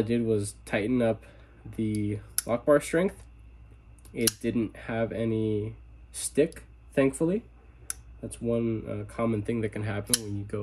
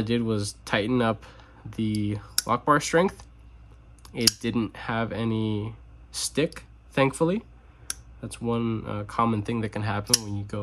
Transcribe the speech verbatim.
I did was tighten up the lock bar strength. It didn't have any stick, thankfully. That's one uh, common thing that can happen when you go